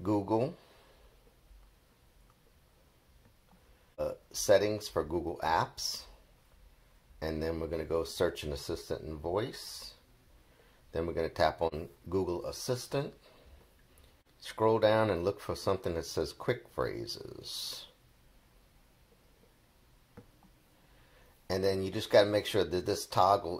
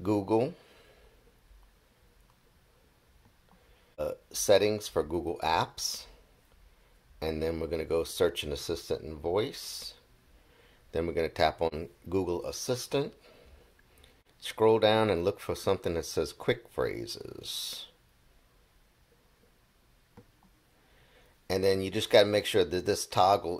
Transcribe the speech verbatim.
Google, uh, settings for Google Apps, and then we're going to go search an assistant and voice. Then we're going to tap on Google Assistant, scroll down and look for something that says quick phrases. And then you just got to make sure that this toggle